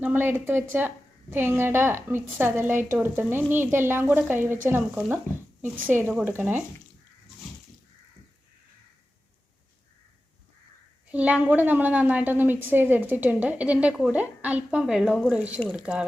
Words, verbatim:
നമ്മൾ എടുത്തു വെച്ച തേങ്ങയുടെ മിക്സ് അതെല്ലാം ഇട്ട് കൊടുത്തിട്ടുണ്ട്. ഇനി ഇതെല്ലാം കൂടെ കൈവച്ച് നമുക്കൊന്ന് മിക്സ് ചെയ്ത് കൊടുക്കണേ. എല്ലാം കൂടെ നമ്മൾ നന്നായിട്ടൊന്ന് മിക്സ് ചെയ്തെടുത്തിട്ടുണ്ട്. ഇതിൻ്റെ കൂടെ അല്പം വെള്ളവും കൂടെ ഒഴിച്ച് കൊടുക്കുക.